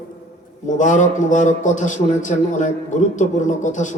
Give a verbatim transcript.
মুবারক মুবারক কথা শুনেছেন, অনেক গুরুত্বপূর্ণ কথা